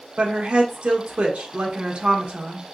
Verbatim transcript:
but her head still twitched like an automaton.